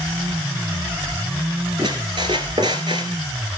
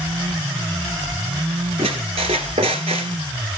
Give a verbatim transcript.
(no speech)